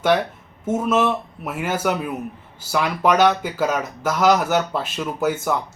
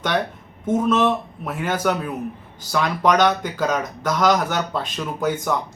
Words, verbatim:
पूर्ण महिन्याचा मिळून सानपाडा ते कराड दहा हजार पाचशे रुपयाचा